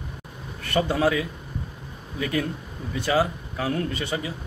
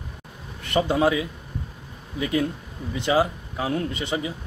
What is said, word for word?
शब्द हमारे, लेकिन विचार कानून विशेषज्ञ